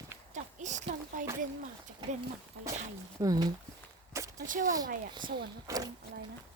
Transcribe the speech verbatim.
จากอิสลามไปเดนมาร์กจากเดนมาร์กไปไทยอือมันชื่อว่าอะไรอ่ะสวรรค์อะไรนะ